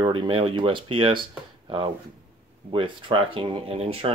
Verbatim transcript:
Priority mail U S P S uh, with tracking and insurance.